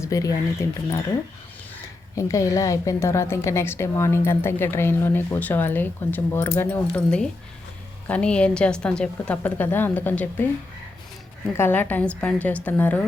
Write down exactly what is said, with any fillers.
బిర్యానీ తింటున్నారు. ఇంకా ఇలా అయిపోయిన తర్వాత ఇంకా నెక్స్ట్ డే మార్నింగ్ అంతా ఇంకా ట్రైన్లోనే కూర్చోవాలి. కొంచెం బోర్గానే ఉంటుంది, కానీ ఏం చేస్తాం చెప్పు, తప్పదు కదా. అందుకని చెప్పి ఇంకా అలా టైం స్పెండ్ చేస్తున్నారు.